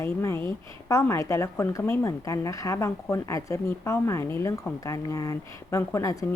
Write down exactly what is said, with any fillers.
ไหมเป้าหมายแต่ละคนก็ไม่เหมือนกันนะคะบางคนอาจจะมีเป้าหมายในเรื่องของการงานบางคนอาจจะ